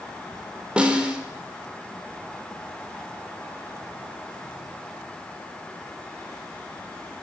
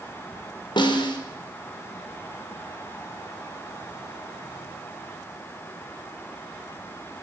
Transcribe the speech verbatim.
(no speech)